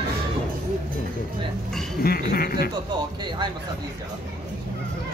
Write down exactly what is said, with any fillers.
to to, okej, okay, ajmo sad izjava.